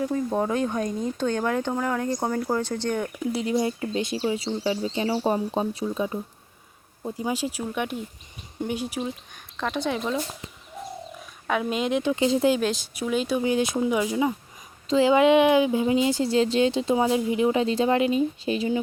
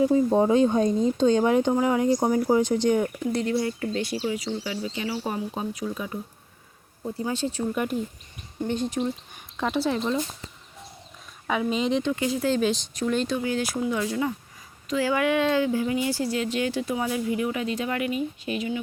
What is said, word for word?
আমি বড়ই হয়নি। তো এবারে তোমরা অনেকে কমেন্ট করেছো যে দিদিভাই একটু বেশি করে চুল কাটবে, কেন কম কম চুল কাটো? প্রতি মাসে চুল কাটি, বেশি চুল কাটা যায় বলো? আর মেয়েদের তো কেশেতেই বেশ, চুলেই তো মেয়েদের সৌন্দর্য না। তো এবারে ভেবে নিয়েছি যে যেহেতু তোমাদের ভিডিওটা দিতে পারিনি সেই জন্য